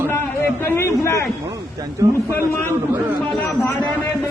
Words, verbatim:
एकही फ्लॅट मुसलमान कुटुंबाला भाड्याने